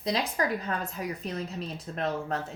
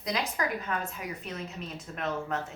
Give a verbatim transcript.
The next card you have is how you're feeling coming into the middle of the month.